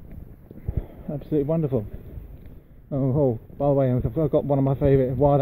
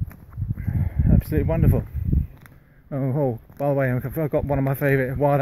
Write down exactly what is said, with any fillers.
Absolutely wonderful. Oh, oh by the way, I've got one of my favourite wild